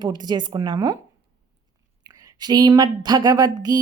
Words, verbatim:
పూర్తి చేసుకున్నాము. శ్రీమద్భగవద్గీత